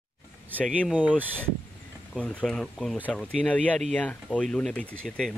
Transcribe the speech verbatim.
Seguimos con, con nuestra rutina diaria, hoy lunes veintisiete de